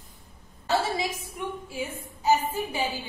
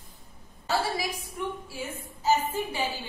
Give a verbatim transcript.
Now the next group is acid derivative.